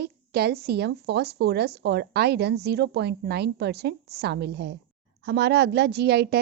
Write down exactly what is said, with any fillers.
Calcium, phosphorus और iron zero point nine percent शामिल है। हमारा अगला जी आई टैग